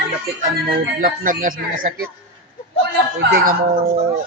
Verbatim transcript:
lapit ang mo lapnag nga sa mga sakit. Pwede nga mo